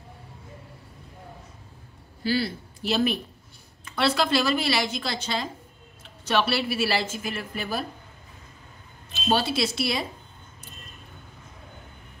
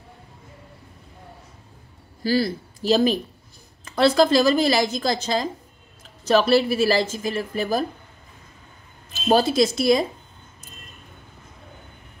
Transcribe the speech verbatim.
हम्म yummy. और इसका flavour भी इलायची का अच्छा है, चॉकलेट विद इलायची फ्लेवर, बहुत ही टेस्टी है।